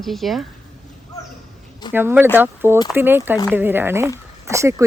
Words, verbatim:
നമ്മളിതാ പോത്തിനെ കണ്ടുവരാണ്. പക്ഷെ